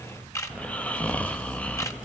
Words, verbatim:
(no speech)